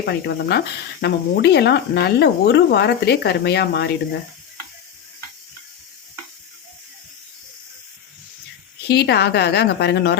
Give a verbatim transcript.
பண்ணிட்டு வந்தோம்னா நம்ம முடியெல்லாம் நல்ல ஒரு வாரத்திலே கருமையாக மாறிடுங்க. ஹீட் ஆக ஆக அங்கே பாருங்கள் நுர